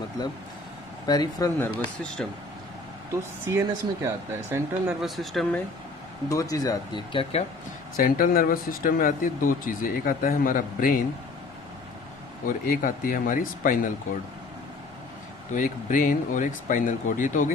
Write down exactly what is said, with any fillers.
मतलब peripheral nervous system. तो CNS में क्या आता है? सेंट्रल नर्वस सिस्टम में दो चीजें आती है। क्या क्या? सेंट्रल नर्वस सिस्टम में आती है दो चीजें, एक आता है हमारा ब्रेन और एक आती है हमारी स्पाइनल कॉर्ड। तो एक ब्रेन और एक स्पाइनल कॉर्ड, ये तो हो गई